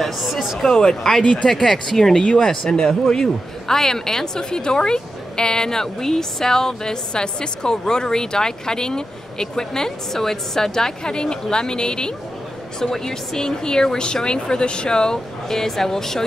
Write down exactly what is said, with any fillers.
Cisco at I D Tech X here in the U S, and uh, who are you? I am Anne-Sophie Dory, and uh, we sell this uh, Cisco rotary die cutting equipment. So it's uh, die cutting, laminating. So what you're seeing here, we're showing for the show, is I will show you